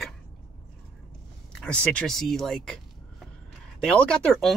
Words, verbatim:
a citrusy, like, they all got their own